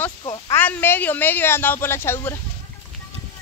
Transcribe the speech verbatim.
Ah, medio, medio he andado por la echadura.